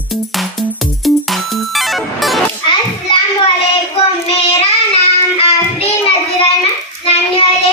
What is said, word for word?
अस्सलाम वालेकुम, मेरा नाम आफरीन नज़ीरा